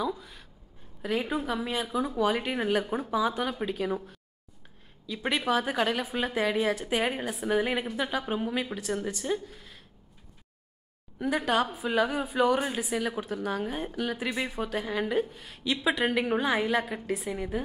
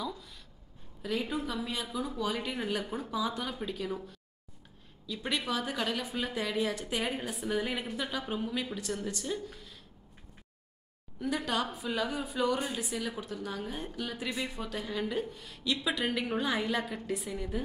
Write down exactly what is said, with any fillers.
ரேட்டும் கம்மியாக இருக்கணும், குவாலிட்டியும் நல்லா இருக்கணும், பார்த்தோன்னே பிடிக்கணும். இப்படி பார்த்து கடையில் ஃபுல்லாக தேடியாச்சு. தேடி அலசினதில் எனக்கு இந்த டாப் ரொம்பவுமே பிடிச்சிருந்துச்சு. இந்த டாப் ஃபுல்லாகவே ஒரு ஃப்ளோரல் டிசைனில் கொடுத்துருந்தாங்க. இல்லை த்ரீ பை ஃபோர்த்து ஹேண்டு. இப்போ ட்ரெண்டிங் உள்ள ஐலா கட் டிசைன் இது.